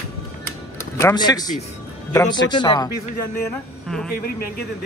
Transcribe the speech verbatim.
drum sticks drum sticks ਹਾਂ piece ਜਾਂਦੇ ਆ ਨਾ ਉਹ ਕਈ ਵਾਰੀ ਮਹਿੰਗੇ ਦਿੰਦੇ